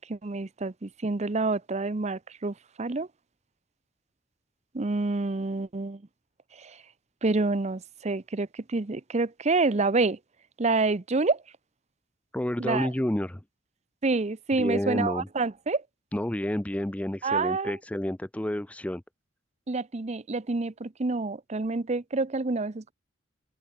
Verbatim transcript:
¿Qué me estás diciendo la otra de Mark Ruffalo? Mm, pero no sé, creo que tiene- creo que es la B, la de Junior. Robert La, Downey junior sí, sí, me Bien, suena no, bastante. no, bien, bien, bien, excelente, Ah, excelente tu deducción. le atiné, le atiné porque no, realmente creo que alguna vez escuché.